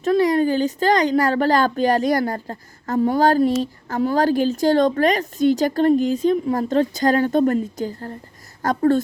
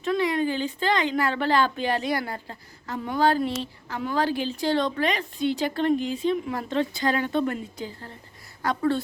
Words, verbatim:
నేను గెలిస్తే నరబలి ఆపేయాలి అన్నారట. అమ్మవారిని అమ్మవారు గెలిచే లోపలే శ్రీచక్రం గీసి మంత్రోచ్చారణతో బంధించేశారట. అప్పుడు